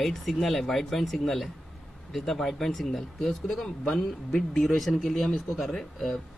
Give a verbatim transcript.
White signal है, white band signal है, it is the white band signal. तो इसको देखो वन बिट ड्यूरेशन के लिए हम इसको कर रहे